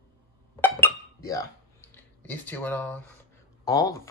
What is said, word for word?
Yeah, these two went off. All the